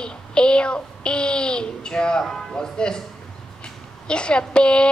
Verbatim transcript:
A O E. Good job. What's this? It's a bear.